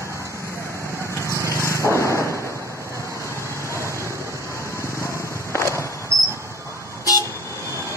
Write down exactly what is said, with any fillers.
(no speech)